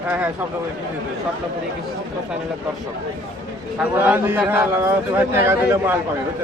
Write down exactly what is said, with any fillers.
হ্যাঁ হ্যাঁ স্বপ্নপুর স্বপ্নপুর কৃষি চিত্র চ্যানেলের দর্শক।